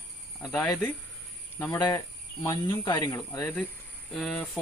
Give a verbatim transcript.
അതായത് നമ്മുടെ മഞ്ഞും കാര്യങ്ങളും, അതായത്